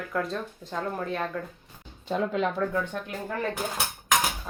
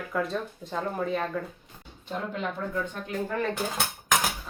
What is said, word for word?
કરજો. તો ચાલો મળીએ આગળ. ચાલો પહેલાં આપણે ગળસા ક્લીન કરી નાખીએ.